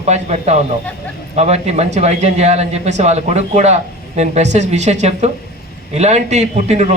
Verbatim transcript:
ఉపాధి పెడతా ఉన్నాం కాబట్టి మంచి వైద్యం చేయాలని చెప్పేసి వాళ్ళ కొడుకు కూడా నేను మెసేజ్ విషయం చెప్తూ ఇలాంటి పుట్టినరోజు